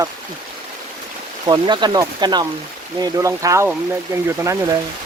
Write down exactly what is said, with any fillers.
ฝนก็กระหนกกระหน่ำนี่ดูรองเท้าผมยังอยู่ตรงนั้นอยู่เลย